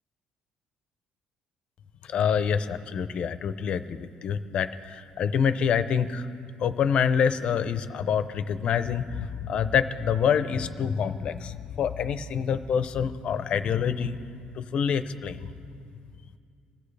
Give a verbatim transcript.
Uh, yes, absolutely. I totally agree with you that ultimately I think open mindedness uh, is about recognizing uh, that the world is too complex for any single person or ideology to fully explain.